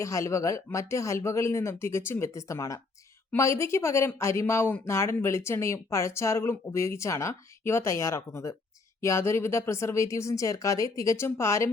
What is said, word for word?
ഹൽവകൾ മറ്റ് ഹൽവകളിൽ നിന്നും തികച്ചും വ്യത്യസ്തമാണ്. മൈദയ്ക്ക് പകരം അരിമാവും നാടൻ വെളിച്ചെണ്ണയും പഴച്ചാറുകളും ഉപയോഗിച്ചാണ് ഇവ തയ്യാറാക്കുന്നത്. യാതൊരുവിധ പ്രിസർവേറ്റീവ്സും ചേർക്കാതെ തികച്ചും പാരമ്പര്യ